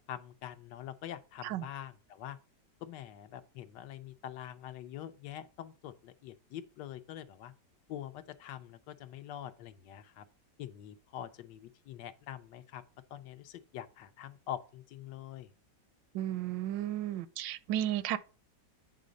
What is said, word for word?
ทำกันเนาะ เราก็อยากทค่ำะ บ้าง แต่ว่าก็แหม แบบเห็นว่าอะไร มีตารางอะไรเยอะแยะ ต้องจดละเอียดยิบเลย ก็เลยแบบว่ากลัวว่าจะทำแล้วก็จะไม่รอด อะไรอย่างเงี้ยครับ อย่างงี้พอจะมีวิธีแนะนำไหมครับ? เพราะตอนนี้รู้สึกอยากหาทางออกจริง ๆ เลย อืม มีค่ะ